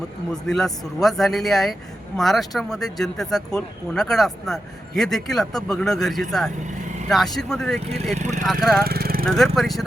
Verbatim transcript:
मतमोजणीला सुरुवात झालेली आहे. महाराष्ट्रामध्ये जनतेचा कौल कोणाकडे असणार हे देखील आता बघणं गरजेचं आहे. नाशिकमध्ये देखील एकूण अकरा नगर परिषद